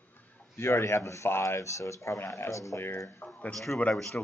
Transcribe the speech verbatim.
You already have the five, so it's probably not as clear. That's true, but I was still